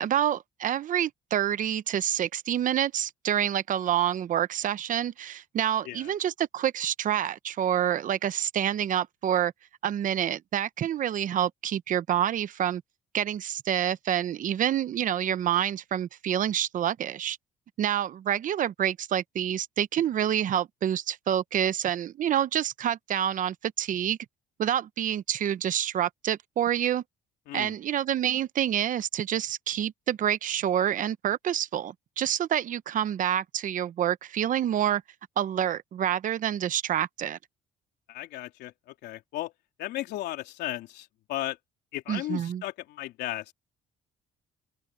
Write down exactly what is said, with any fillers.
About every thirty to sixty minutes during like a long work session. Now, Yeah. even just a quick stretch or like a standing up for a minute, that can really help keep your body from getting stiff and even, you know, your mind from feeling sluggish. Now, regular breaks like these, they can really help boost focus and, you know, just cut down on fatigue without being too disruptive for you. Mm. And, you know, the main thing is to just keep the break short and purposeful, just so that you come back to your work feeling more alert rather than distracted. I gotcha. Okay. Well, that makes a lot of sense. But if I'm hmm stuck at my desk